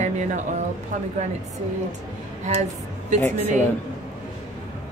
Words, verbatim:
Nut oil, pomegranate seed, has vitamin E.